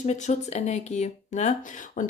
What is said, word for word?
mit Schutzenergie, ne? Und